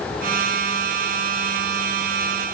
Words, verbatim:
(no speech)